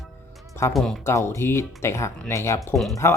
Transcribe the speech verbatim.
พระผงเก่าที่แตกหักนะครับผงเท่า